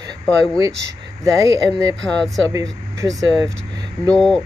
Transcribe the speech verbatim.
by which they and their parts are preserved, nor